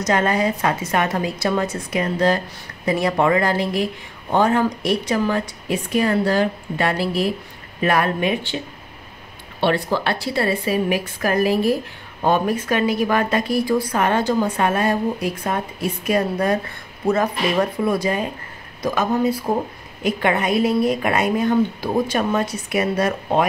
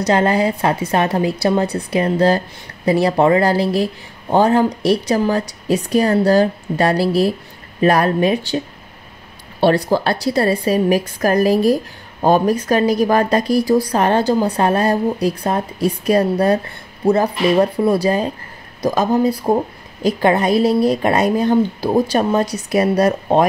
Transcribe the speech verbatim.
डाला है। साथ ही साथ हम एक चम्मच इसके अंदर धनिया पाउडर डालेंगे और हम एक चम्मच इसके अंदर डालेंगे लाल मिर्च और इसको अच्छी तरह से मिक्स कर लेंगे। और मिक्स करने के बाद ताकि जो सारा जो मसाला है वो एक साथ इसके अंदर पूरा फ्लेवरफुल हो जाए, तो अब हम इसको एक कढ़ाई लेंगे। कढ़ाई में हम दो चम्मच इसके अंदर ऑयल